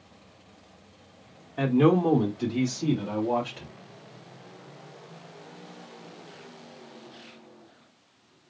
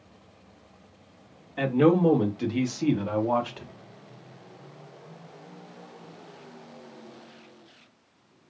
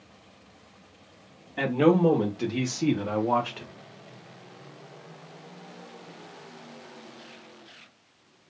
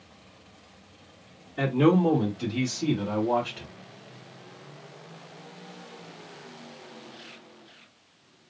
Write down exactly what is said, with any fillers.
At no moment did he see that I watched him.